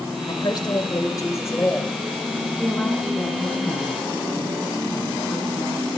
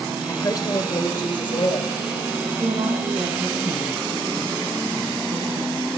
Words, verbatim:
I personally believe Jesus lived. He might yet return.